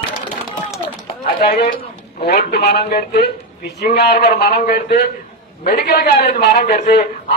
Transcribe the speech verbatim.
అట్లాగే కోర్టు మనం కడితే, ఫిషింగ్ హార్బర్ మనం కడితే, మెడికల్ కాలేజ్ మనం కడితే